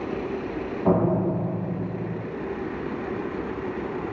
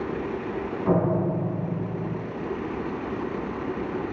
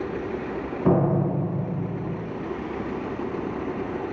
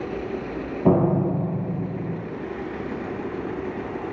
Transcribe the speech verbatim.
(no speech)